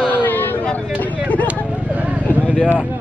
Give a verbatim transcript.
Ini dia.